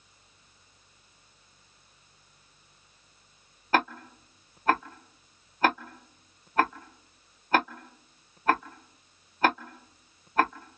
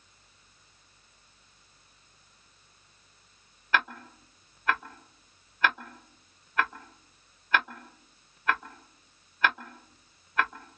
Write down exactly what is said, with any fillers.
(no speech)